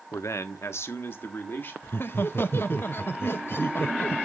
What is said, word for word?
For then, as soon as the relation